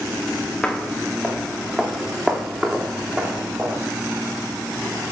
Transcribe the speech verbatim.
(no speech)